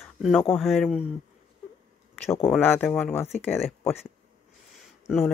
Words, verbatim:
no coger un chocolate o algo así que después no le